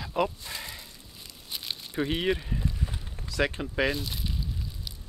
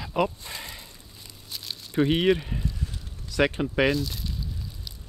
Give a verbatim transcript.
up to here, second bend,